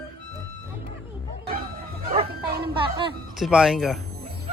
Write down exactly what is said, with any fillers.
Kasi tayo ng baka. Sipahin ka.